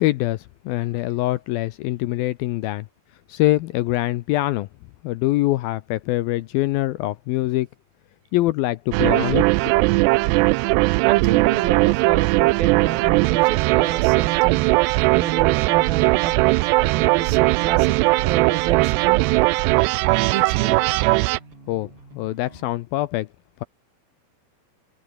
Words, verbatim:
It does, and a lot less intimidating than, say, a grand piano. Uh, Do you have a favorite genre of music you would like to play? I'm thinking about it for the weekend. Music wise, something a little more upbeat, maybe some classic rock or intensity. What suits you? Oh, oh, that sounds perfect.